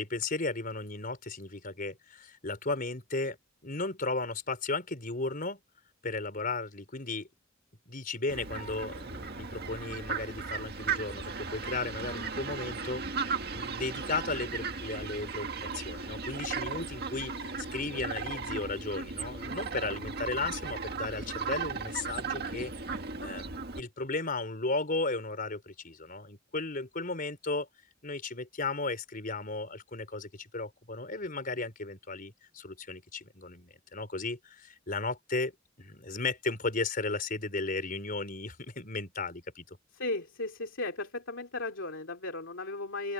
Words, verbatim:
I pensieri arrivano ogni notte significa che la tua mente non trova uno spazio anche diurno per elaborarli, quindi dici bene quando mi proponi magari di farlo anche di giorno, perché puoi creare magari in quel momento dedicato alle, pre- alle preoccupazioni, no? quindici minuti in cui scrivi, analizzi o ragioni, no? Non per alimentare l'ansia, ma per dare al cervello un messaggio che ehm, il problema ha un luogo e un orario preciso, no? In quel, in quel momento noi ci mettiamo e scriviamo alcune cose che ci preoccupano e magari anche eventuali soluzioni che ci vengono in mente, no? Così la notte mh, smette un po' di essere la sede delle riunioni mentali, capito? Sì, sì, sì, sì, hai perfettamente ragione, davvero, non avevo mai